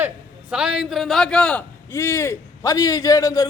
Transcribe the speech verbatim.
సాయంత్రం దాకా ఈ పని చేయడం జరుగుతుంది.